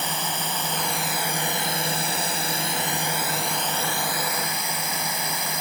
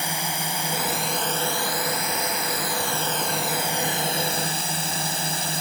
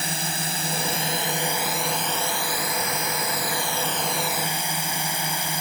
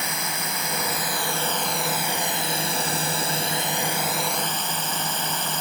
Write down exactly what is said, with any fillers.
(no speech)